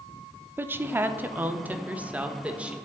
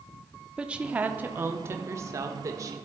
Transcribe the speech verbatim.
But she had to own to herself that she